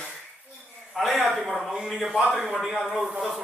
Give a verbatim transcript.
அலையாத்தி மரம் அவங்க நீங்க பாத்துருக்க மாட்டீங்க, அதனால ஒரு கதை